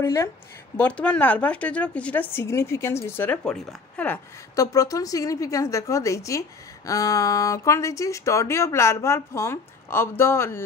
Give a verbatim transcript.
पढ़िले बर्तमान larva stage रो किछिटा significance विषय रे पढ़िबा हैला। तो प्रथम सिग्निफिकेंस देखो देछि कोन देछि study of लार्वाल form of the